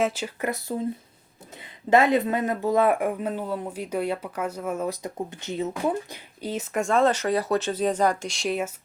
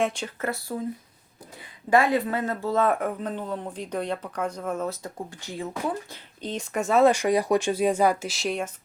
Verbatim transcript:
гарячих красунь. Далі в мене була, в минулому відео я показувала ось таку бджілку і сказала, що я хочу зв'язати ще